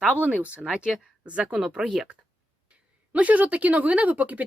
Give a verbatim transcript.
представлений у Сенаті законопроєкт. Ну що ж, от такі новини, ви поки